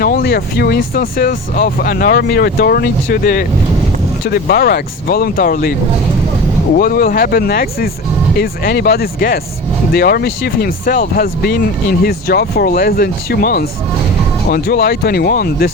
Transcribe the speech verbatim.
Only a few instances of an army returning to the to the barracks voluntarily. What will happen next is is anybody's guess. The army chief himself has been in his job for less than two months. On July twenty-first, the